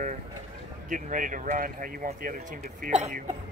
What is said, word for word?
getting ready to run, how you want the other team to fear you.